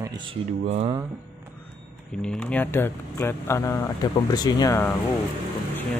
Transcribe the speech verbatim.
isi dua ini ini ada klet ana ada pembersihnya. Oh, pembersihnya